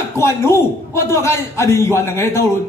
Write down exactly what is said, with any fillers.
管路，我拄看阿明议员两个讨论。